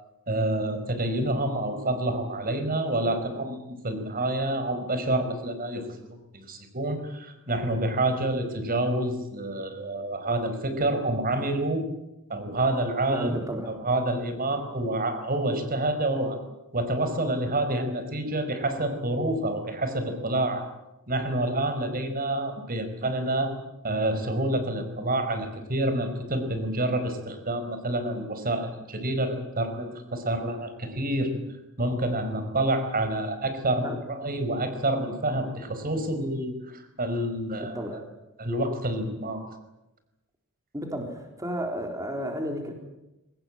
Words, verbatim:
آه، تدينهم أو فضلهم علينا، ولكن هم في النهاية هم بشر مثلنا، يخطئون ويصيبون. نحن بحاجة لتجاوز آه، هذا الفكر. هم عملوا، أو هذا نعم العالم بالطبع. أو هذا الإمام هو ع- هو اجتهد و- وتوصل لهذه النتيجة بحسب ظروفه وبحسب اطلاعه. نحن الآن لدينا بإمكاننا آه، سهولة الاطلاع على كثير من الكتب بمجرد استخدام مثلا الوسائل الجديدة. الإنترنت اختصر لنا كثير. ممكن أن نطلع على أكثر من نعم رأي وأكثر من فهم بخصوص ال ال بالطبع. الوقت الماضي. بالطبع. فعلى ذكر